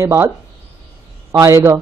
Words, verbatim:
बाद आएगा।